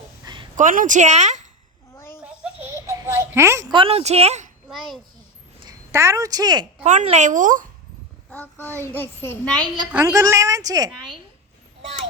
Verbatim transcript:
કોનું છે આ? હે કોનું છે? તારું છે? કોણ લાવ્યું? અંકલ લાવ્યા છે.